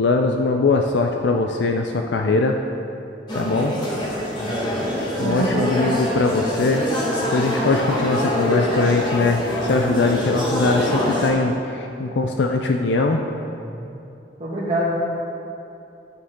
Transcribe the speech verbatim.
planos, uma boa sorte para você na sua carreira, tá bom? Um ótimo domingo para você. Depois a gente pode continuar essa conversa para a gente, né, se ajudar, a gente a nossa área sempre está em, em constante união. Obrigado.